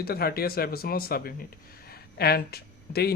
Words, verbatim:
the thirtieth ribosomal subunit, and they